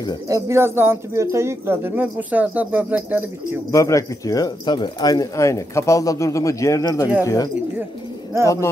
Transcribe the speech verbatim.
E, biraz da antibiyotik yükledim mi bu sefer de böbrekleri bitiyor. Böbrek bitiyor tabii. Aynı aynı. Kapalıda durdu mu ciğerler de bitiyor. Gidiyor. Ne Ondan